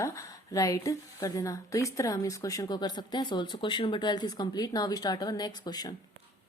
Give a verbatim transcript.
Right कर देना। तो इस तरह हम इस क्वेश्चन को कर सकते हैं solve. So question number twelfth is complete. Now we start our next question.